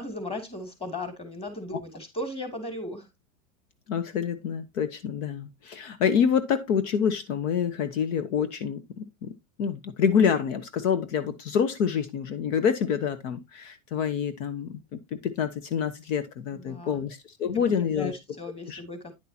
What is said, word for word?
надо заморачиваться с подарком, не надо думать, а что же я подарю? Абсолютно точно, да. А, и вот так получилось, что мы ходили очень, м, ну, так регулярно, я бы сказала бы, для вот взрослой жизни уже. Не когда тебе, да, там твои там п п пятнадцать семнадцать лет, когда ты Да, полностью ты свободен, делаешь, потребляешь что все, весь хочешь. любой кон